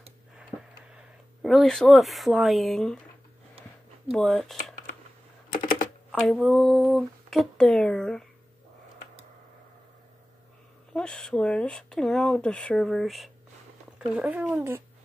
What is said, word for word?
really slow at flying, but I will get there. I swear, there's something wrong with the servers, because everyone just